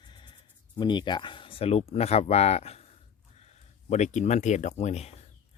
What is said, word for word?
มื้อนี้ก็สรุปนะครับว่าบ่ได้กินมันเทศดอกมื้อนี้